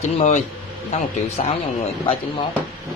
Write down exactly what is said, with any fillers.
chín mươi, giá một triệu sáu nha mọi người, ba chín mốt.